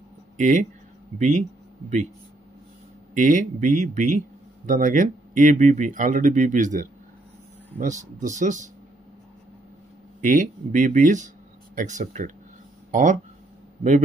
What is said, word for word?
A, B, B. A, B, B. Then again A, B, B. Already B, B is there. This is A, B, B is accepted. Or maybe